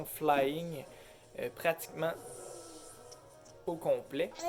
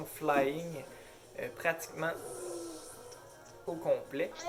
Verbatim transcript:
flying euh, pratiquement au complet.